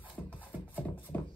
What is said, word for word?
(no speech)